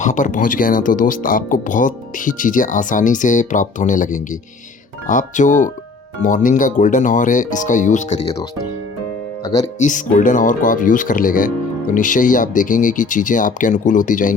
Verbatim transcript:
वहाँ पर पहुँच गए ना तो दोस्त आपको बहुत ही चीज़ें आसानी से प्राप्त होने लगेंगी। आप जो मॉर्निंग का गोल्डन आवर है इसका यूज़ करिए दोस्त। अगर इस गोल्डन आवर को आप यूज़ कर ले गए तो निश्चय ही आप देखेंगे कि चीज़ें आपके अनुकूल होती जाएंगी।